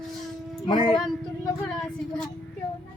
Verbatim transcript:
মানে